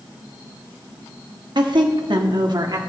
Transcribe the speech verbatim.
I think them over